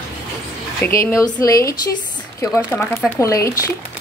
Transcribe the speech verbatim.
Peguei meus leites, que eu gosto de tomar café com leite.